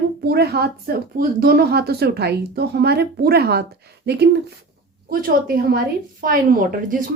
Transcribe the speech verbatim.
पूरे हाथ से, दोनों हाथों से उठाई तो हमारे पूरे हाथ, लेकिन कुछ होती है हमारी फाइन मोटर जिसमें